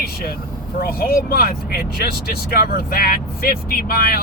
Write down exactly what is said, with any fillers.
for a whole month and just discover that fifty mile